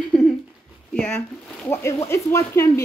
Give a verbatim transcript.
Yeah, it's what can be